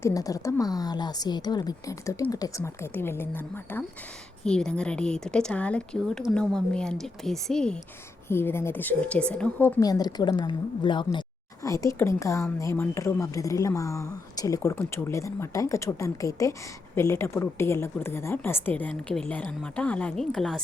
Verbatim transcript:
తిన్న తర్వాత మా లాస్య అయితే వాళ్ళ బిగ్ డాడీతోటి ఇంకా టెక్స్మార్ట్కి అయితే వెళ్ళిందనమాట. ఈ విధంగా రెడీ అవుతుంటే చాలా క్యూట్గా ఉన్నావు మమ్మీ అని చెప్పేసి ఈ విధంగా అయితే షూట్ చేశాను. హోప్ మీ అందరికీ కూడా మనం బ్లాగ్ నచ్చి అయితే ఇక్కడ ఇంకా ఏమంటారు మా బ్రదర్ ఇలా మా చెల్లి కూడా కొంచెం చూడలేదనమాట. ఇంకా చూడటానికి అయితే వెళ్ళేటప్పుడు ఉట్టిగా వెళ్ళకూడదు కదా, డ్రెస్ తీయడానికి వెళ్ళారనమాట. అలాగే ఇంకా లాస్ట్